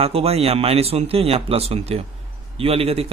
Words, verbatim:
अर्को भयो यहाँ माइनस वन थियो यहाँ प्लस वन थियो यो अलिकति